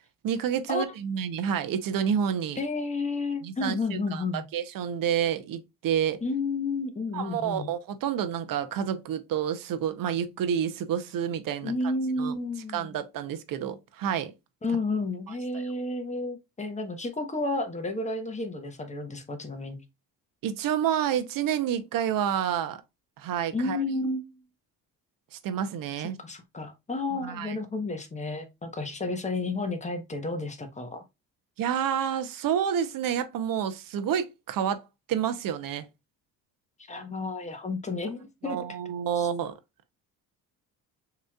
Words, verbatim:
にかげつぐらあ、い前に、はい、一度日本えにに、えうん3週間バうんうんケーションで行って、うん。うん、まあ、うんもうほとんどなんか家族と過ご、まあ、ゆっくり過ごすみたいな感じの時間だったんですけど、はい、楽しみうんうん。ましたよ。へえ。え、なんか帰国はどれぐらいの頻度でされるんですか、ちなみに。一応まあ、一年に一回は、はい、う帰るよん。うにしてますね。そっかそっか。ああ、はい。なるほどですね。なんか久々に日本に帰ってどうでしたか？いやー、そうですね。やっぱもうすごい変わってますよね。いやー、いや、本当に。の